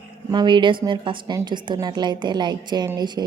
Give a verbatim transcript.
మా వీడియోస్ మీరు first time చూస్తున్నట్లయితే లైక్ చేయండి, షేర్